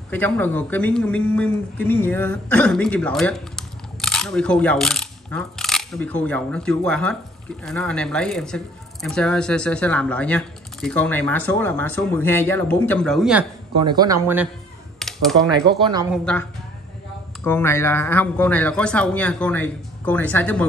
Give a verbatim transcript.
cái chống đôi ngược cái miếng miếng, miếng cái miếng miếng kim loại á, nó bị khô dầu nè, nó nó bị khô dầu, nó chưa qua hết. Nó anh em lấy em sẽ em sẽ sẽ, sẽ, sẽ làm lại nha. Thì con này mã số là mã số mười hai, giá là bốn trăm rưỡi nha. Con này có nông anh em. Rồi con này có có nông không ta? Con này là à không, con này là có sâu nha. Con này con này size tới mười.